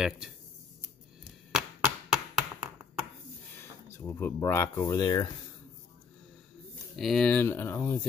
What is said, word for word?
So we'll put Brock over there. And the only thing